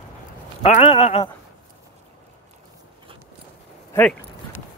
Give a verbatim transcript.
Ah, ah, ah. Hey,